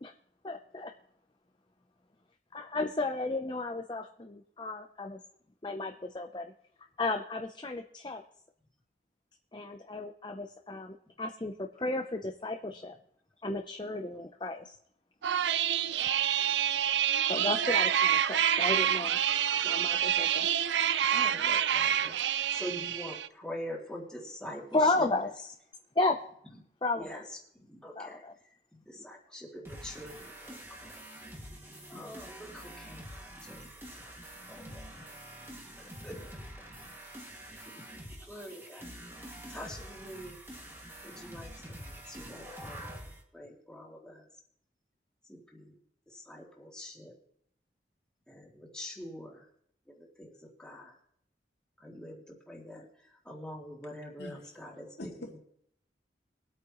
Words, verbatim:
I'm sorry, I didn't know I was off. The, uh, I was my mic was open. Um, I was trying to text, and I, I was um, asking for prayer for discipleship and maturity in Christ. So that's what I was trying to text. But I didn't know my mic was open. So you want prayer for discipleship? For all of us. Yeah. For all yes. of us. Okay. For all of us. Discipleship and maturity. Oh, look who came out. Glory to God. Tasha, would you like to, to pray for all of us to be discipleship and mature in the things of God? Are you able to pray that along with whatever else God has given you?